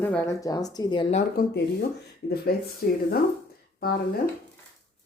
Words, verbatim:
விலை ஜாஸ்தி, இது எல்லாருக்கும் தெரியும். இது ஃப்ளெக்ஸ் சீடு தான் பாருங்கள்.